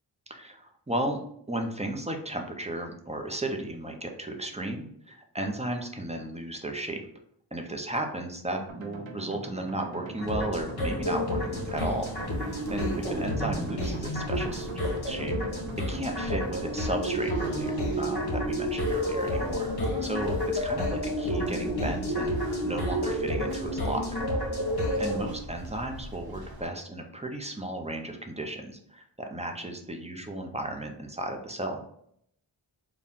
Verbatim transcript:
Well, when things like temperature or acidity might get too extreme, enzymes can then lose their shape. And if this happens, that will result in them not working well or maybe not working at all. And if an enzyme loses its special s- shape, it can't fit with its substrate earlier um, that we mentioned earlier anymore. So it's kind of like a key getting bent and no longer fitting into its lock. And most enzymes will work best in a pretty small range of conditions that matches the usual environment inside of the cell.